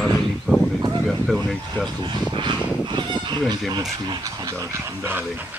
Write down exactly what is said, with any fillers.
i pełnej, pełnej kwiatów. Będziemy szli dalej.